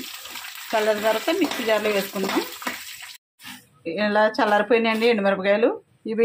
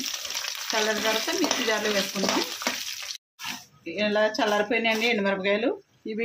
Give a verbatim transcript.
చల్లారిన తర్వాత మిక్సీ జార్లో వేసుకుందాం. ఇలా చల్లారిపోయినాయండి ఎండుమిరపకాయలు. ఇవి